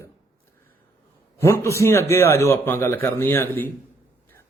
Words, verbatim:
ਹੁਣ ਤੁਸੀਂ ਅੱਗੇ ਆ ਜਾਓ, ਆਪਾਂ ਗੱਲ ਕਰਨੀ ਹੈ ਅਗਲੀ।